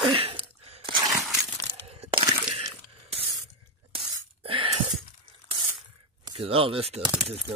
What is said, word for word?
Because all this stuff is just going